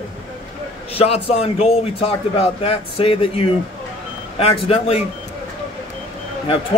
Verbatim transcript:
Shots on goal, we talked about that. Say that you accidentally have twenty